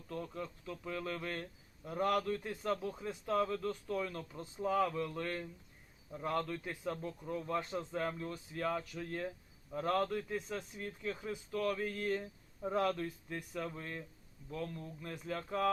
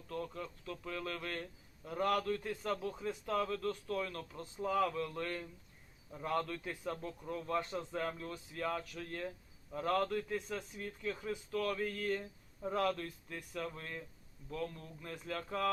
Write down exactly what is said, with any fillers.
потоках втопили ви. Радуйтеся, бо Христа ви достойно прославили. Радуйтеся, бо кров ваша землю освячує. Радуйтеся, свідки Христовії. Радуйтеся ви, бо мук не злякав.